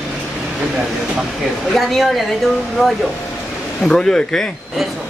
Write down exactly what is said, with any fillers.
Oiga, mío, le vendo un rollo. ¿Un rollo de qué? Eso.